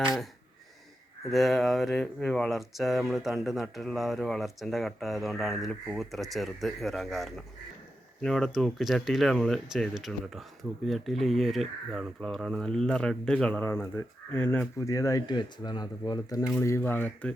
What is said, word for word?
ഇത് ആ ഒരു വളർച്ച നമ്മൾ തണ്ട് നട്ടിട്ടുള്ള ആ ഒരു വളർച്ചൻ്റെ ഘട്ടം ആയതുകൊണ്ടാണ് ഇതിൽ പൂ ഇത്ര ചെറുത് വരാൻ കാരണം. പിന്നെ ഇവിടെ തൂക്കുചട്ടിയിൽ നമ്മൾ ചെയ്തിട്ടുണ്ട് കേട്ടോ. തൂക്കുചട്ടിയിൽ ഈ ഒരു ഇതാണ് ഫ്ലവറാണ്, നല്ല റെഡ് കളറാണത്. പിന്നെ പുതിയതായിട്ട് വെച്ചതാണ്. അതുപോലെ തന്നെ നമ്മൾ ഈ ഭാഗത്ത്